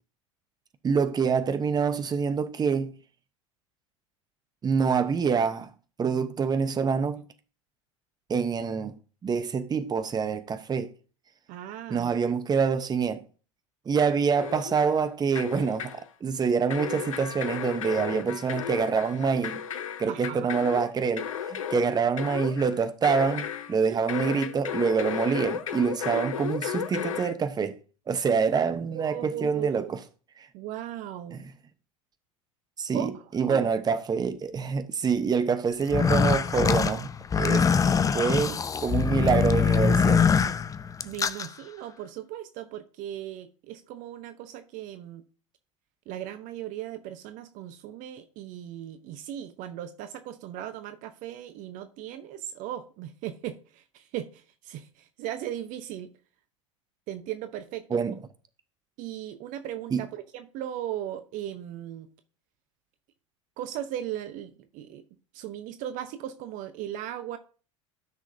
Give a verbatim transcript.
Lo que ha terminado sucediendo que no había producto venezolano en el, de ese tipo, o sea, del café. Nos Ah, habíamos quedado sin él. Y había pasado a que, bueno, sucedieran muchas situaciones donde había personas que agarraban maíz, creo que esto no me lo vas a creer, que agarraban maíz, lo tostaban, lo dejaban negrito, luego lo molían y lo usaban como un sustituto del café. O sea, era una cuestión de oh, loco. wow. Sí, y bueno, el café, sí, y el café sello rojo fue, bueno, es, fue como un milagro venido del cielo. Me imagino, por supuesto, porque es como una cosa que mm, la gran mayoría de personas consume y, y sí, cuando estás acostumbrado a tomar café y no tienes, oh, se, se hace difícil, te entiendo perfecto. Bueno, Y una pregunta, y por ejemplo, em, cosas del eh, suministros básicos como el agua.